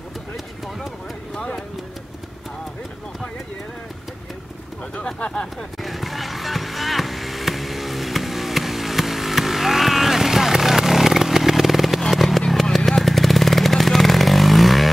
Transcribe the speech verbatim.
你放咗落去，攞嚟啊！你落翻一嘢咧，一嘢嚟咗。